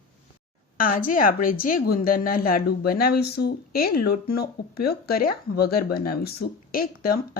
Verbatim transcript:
આજે આપણે જે ગુંદરના લાડુ બનાવીશું એ લોટનો ઉપયોગ કર્યા વગર બનાવીશું, એકદમ